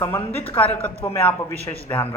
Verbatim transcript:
संबंधित कारकत्व में आप विशेष ध्यान